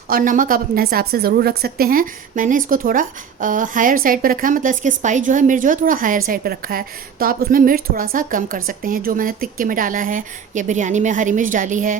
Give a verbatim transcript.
और नमक आप अपने हिसाब से ज़रूर रख सकते हैं। मैंने इसको थोड़ा हायर साइड पे रखा है, मतलब इसकी स्पाइस जो है, मिर्च जो है थोड़ा हायर साइड पे रखा है, तो आप उसमें मिर्च थोड़ा सा कम कर सकते हैं। जो मैंने तिक्के में डाला है या बिरयानी में हरी मिर्च डाली है